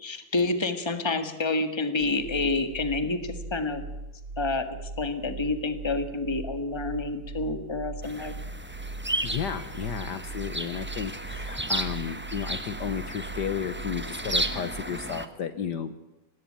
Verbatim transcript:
Do you think sometimes failure can be a, and then you just kind of uh, explained that, do you think failure can be a learning tool for us in life? Yeah, yeah, absolutely. And I think, um, you know, I think only through failure can you discover parts of yourself that, you know,